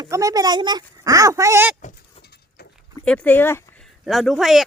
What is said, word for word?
ก็ไม่เป็นไรใช่ไหมอ้าวพระเอกเอฟซีเลยเราดูพระเอก